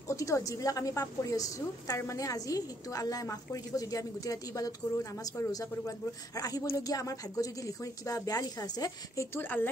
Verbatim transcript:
অতীতত যিবিলাক আমি পাপ কৰি আছো তাৰ মানে আজি ইটো আল্লাহে মাফ কৰি দিব যদি আমি গোটেই ৰাতি ইবাদত কৰো নামাজ পঢ়ো ৰোজা কৰো কুৰান পঢ়ো আৰু আহিবলগীয়া আমাৰ ভাগ্য যদি লিখনি কিবা বেয়া লিখা আছে সেইটোৰ আল্লাহ